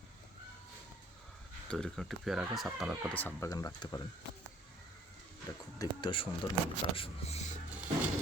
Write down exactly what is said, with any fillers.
তো এরকম একটি পেয়ারা গাছ আপনারা আপনাদের ছাদ বাগান রাখতে পারেন। এটা খুব দেখতেও সুন্দর, মন খারাপ।